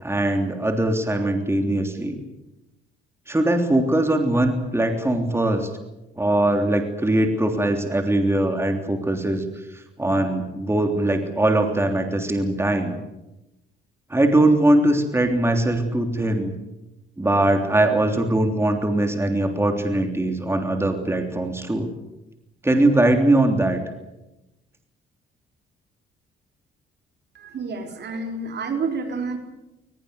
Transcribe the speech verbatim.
and others simultaneously. Should I focus on one platform first or like create profiles everywhere and focuses on both like all of them at the same time? I don't want to spread myself too thin, but I also don't want to miss any opportunities on other platforms too. Can you guide me on that? Yes, and I would recommend